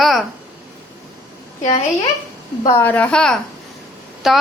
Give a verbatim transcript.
क्या है ये? बारह।